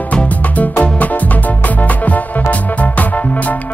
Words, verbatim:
(no speech)